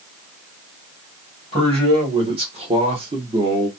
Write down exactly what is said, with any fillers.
Persia with its cloth of gold